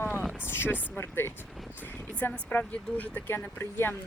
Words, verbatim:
щось смердить. І це насправді дуже таке неприємне